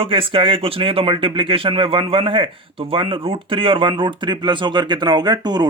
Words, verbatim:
कि इसके आगे कुछ नहीं है तो मल्टीप्लीकेशन में वन वन है तो वन रूट थ्री और वन रूट थ्री प्लस होकर कितना हो गया टू रूट